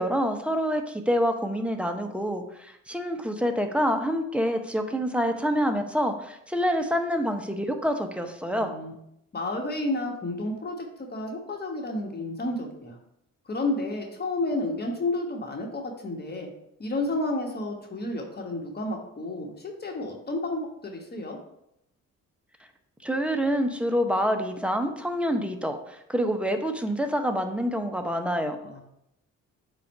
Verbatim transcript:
열어 서로의 기대와 고민을 나누고 신구세대가 함께 지역 행사에 참여하면서 신뢰를 쌓는 방식이 효과적이었어요. 마을 회의나 공동 프로젝트가 효과적이라는 게 인상적이야. 그런데 처음엔 의견 충돌도 많을 것 같은데 이런 상황에서 조율 역할은 누가 맡고 실제로 어떤 방법들이 쓰여? 조율은 주로 마을 이장, 청년 리더, 그리고 외부 중재자가 맡는 경우가 많아요. 아,